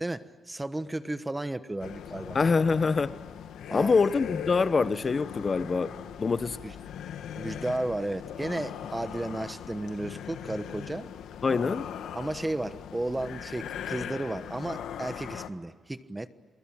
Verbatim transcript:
Değil mi? Sabun köpüğü falan yapıyorlar galiba. Ama orada müjdar vardı. Şey yoktu galiba. Domates müjdar var, evet. Gene Adile Naşit'le Münir Özkul karı koca. Aynen. Ama şey var. Oğlan şey kızları var ama erkek isminde. Hikmet,